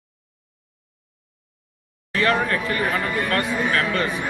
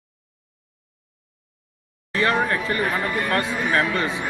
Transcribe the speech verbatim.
We are actually one of the first members